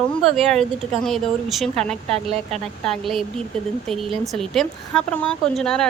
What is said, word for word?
ரொம்பவே அழுதுட்டுருக்காங்க. ஏதோ ஒரு விஷயம் கனெக்ட் ஆகலை கனெக்ட் ஆகலை எப்படி இருக்குதுன்னு தெரியலன்னு சொல்லிட்டு. அப்புறமா கொஞ்ச நேரம்